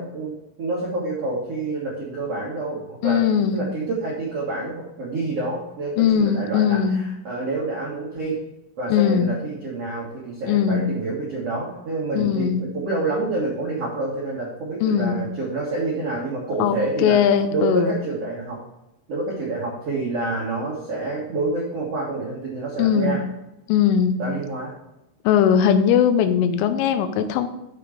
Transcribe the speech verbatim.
Nó sẽ không yêu cầu thi lập trình cơ bản đâu, và tức là Ừm. kiến thức i tê cơ bản và ghi gì đó. Nếu thực sự là Ừm, đại loại là ừm. ờ, nếu đã muốn thi và xác định là Ừm. thi trường nào thì sẽ phải Ừm. tìm hiểu về trường đó. Nhưng mà mình thì Ừm. cũng lâu lắm rồi mình cũng đi học rồi, cho nên là không biết được là Ừm. trường nó sẽ như thế nào. Nhưng mà cụ thể thì OK, là đối với các ừ. trường đại học đối với các trường đại học thì là nó sẽ đối với khoa công nghệ thông tin thì nó sẽ là Ừm. Nga Ừm. toán lý hóa. Ừ, hình như mình mình có nghe một cái thông